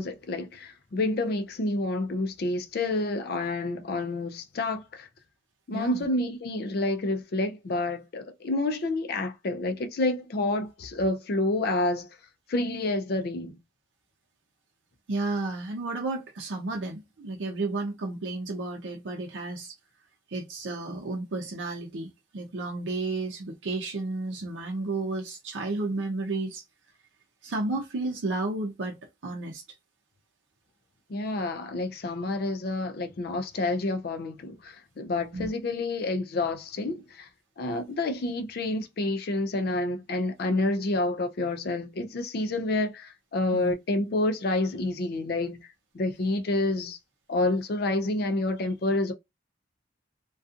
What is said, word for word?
it. Like winter makes me want to stay still and almost stuck. Yeah. Monsoon make me like reflect, but uh, emotionally active. Like it's like thoughts uh, flow as freely as the rain. Yeah, and what about summer then? Like everyone complains about it, but it has its uh, own personality. Like long days, vacations, mangoes, childhood memories. Summer feels loud but honest. Yeah, like summer is a like nostalgia for me too, but physically exhausting. Uh, the heat drains patience and un and energy out of yourself. It's a season where uh, tempers rise easily. Like the heat is also rising, and your temper is